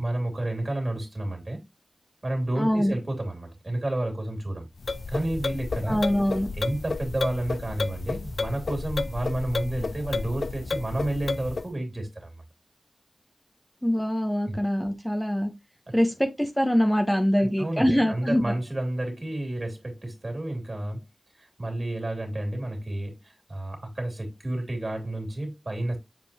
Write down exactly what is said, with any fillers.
మనం ఒకరి ఎనకాల నడుస్తున్నామంటే, మనం డోర్ తీసి అవును. ఎళ్ళిపోతామనమాట. ఎనకాల వాళ్ళ కోసం చూడం. కానీ వీళ్ళిక్కడ అవునవును. ఎంత పెద్దవాళ్ళన్నా కానివ్వండి, మన కోసం వాళ్ళు మన ముందెళ్తే వాళ్ళు డోర్ తెరిచి మనం ఎళ్ళేంత వరకు వెయిట్ చేస్తారనమాట. వావ్! హ్మ్. అక్కడ చాలా రెస్పెక్ట్ ఇస్తారన్నమాట అందరికి ఇక్కడ. అవునండి. అందరు మనుషులందరికీ రెస్పెక్ట్ ఇస్తారు. ఇంకా మళ్ళీ ఎలాగంటే అండి మనకి ఆహ్, అక్కడ సెక్యూరిటీ గార్డ్ నుంచి పైన